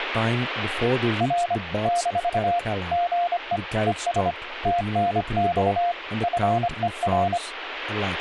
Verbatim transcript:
time before they reached the baths of Caracalla, the carriage stopped. Peppino opened the door, and the Count and Franz alighted.